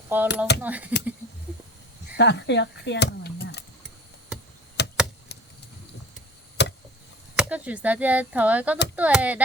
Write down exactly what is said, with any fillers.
follow na. Kaya-kaya naman yan. 個住實隻頭嘅嗰度都係。